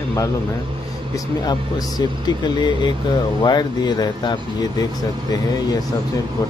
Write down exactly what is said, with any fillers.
मालूम है, इसमें आपको सेफ्टी के लिए एक वायर दिए रहता है, आप ये देख सकते हैं। ये सबसे इम्पोर्टेंट